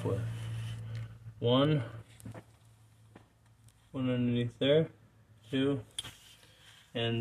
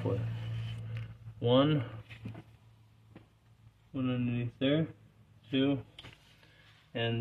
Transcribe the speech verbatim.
with. One, one underneath there, two, and